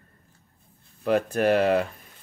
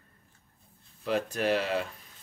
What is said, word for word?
But uh,